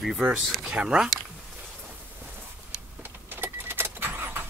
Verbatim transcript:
reverse camera.